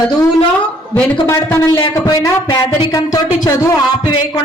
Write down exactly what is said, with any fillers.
చదువులో వెనుకబడతనం లేకపోయినా పేదరికంతో చదువు ఆపివేయకుండా